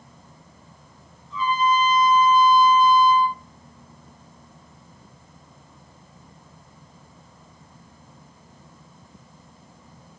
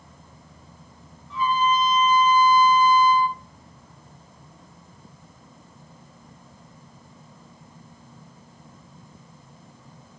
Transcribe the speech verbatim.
(no speech)